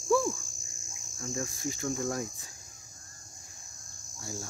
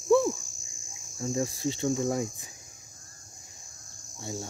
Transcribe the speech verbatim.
Woo! And they've switched on the lights. I love